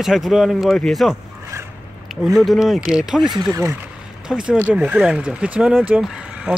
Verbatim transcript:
잘 굴러가는 거에 비해서 온로드는 이렇게 턱이 있으면 조금 턱 있으면 좀 못 굴러가는 거죠. 그렇지만은 좀 어,